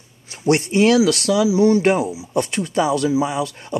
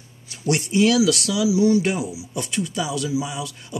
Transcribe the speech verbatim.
Within the sun-moon dome of two thousand miles of